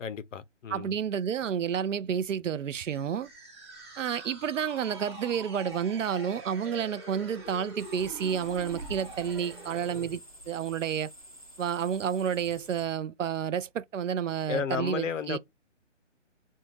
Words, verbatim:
கண்டிப்பா. ம். அப்படின்றது அங்க எல்லாருமே பேசிக்கிட்ட ஒரு விஷயம். அ இப்படிதாங்க அந்த கருத்து வேறுபாடு வந்தாலும், அவங்கள எனக்கு வந்து தாழ்த்தி பேசி, அவங்கள நம்ம கீழ தள்ளி, காலால மிதிச்சு, அவங்களுடைய வ அவங்க அவங்களுடைய ச ப ரெஸ்பெக்ட்ட வந்து நம்ம ஏன்னா தள்ளி நம்மளே வந்து வச்சு